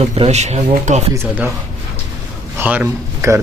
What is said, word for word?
brush है वो काफ़ी ज़्यादा हार्म कर